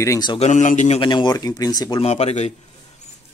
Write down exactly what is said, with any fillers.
ring. So, ganun lang din yung kanyang working principle mga pare ko.